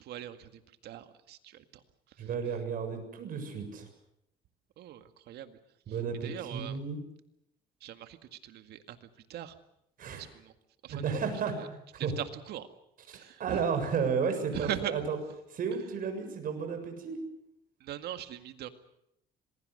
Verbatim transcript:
pour aller regarder plus tard, euh, si tu as le temps. Je vais aller regarder tout de suite. Oh, incroyable. Bon Et d'ailleurs, euh, appétit. j'ai remarqué que tu te levais un peu plus tard en ce moment. Enfin, non, tu te lèves, tu te lèves tard tout court. Alors, euh, ouais, c'est pas faux. Attends, c'est où que tu l'as mis? C'est dans Bon Appétit? Non, non, je l'ai mis dans